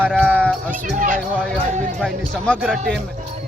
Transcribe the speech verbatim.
મારા અશ્વિનભાઈ હોય, અરવિંદભાઈની સમગ્ર ટીમ